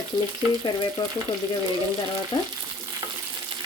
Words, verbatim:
పచ్చిమిర్చి కరివేపాకు కొద్దిగా వేగిన తర్వాత